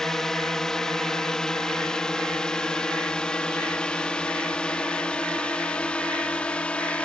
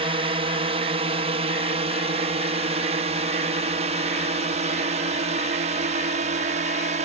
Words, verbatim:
(no speech)